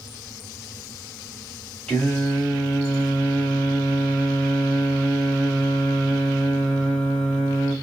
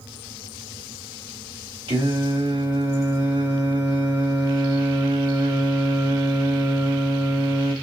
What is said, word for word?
Do